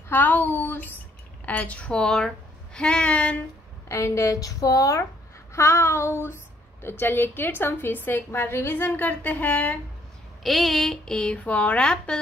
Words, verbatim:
house, H for hen and H for house. तो चलिए kids हम फिर से एक बार रिवीजन करते हैं. A, A for apple.